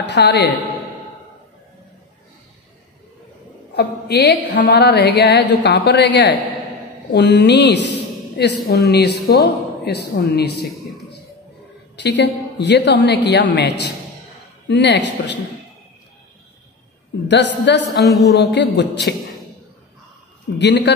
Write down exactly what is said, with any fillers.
अठारह। अब एक हमारा रह गया है जो कहां पर रह गया है, उन्नीस। इस उन्नीस को इस उन्नीस से किया दीजिए। ठीक है, ये तो हमने किया मैच। नेक्स्ट प्रश्न, दस दस अंगूरों के गुच्छे गिनकर